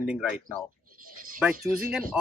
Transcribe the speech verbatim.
right now. By choosing an